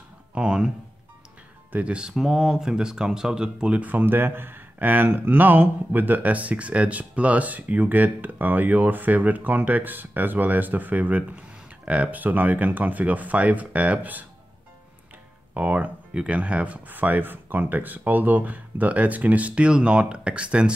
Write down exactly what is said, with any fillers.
on, there's a small thing that comes out, just pull it from there. And now with the S six Edge Plus, you get uh, your favorite contacts as well as the favorite apps. So now you can configure five apps, or you can have five contacts, although the Edge Skin is still not extensive.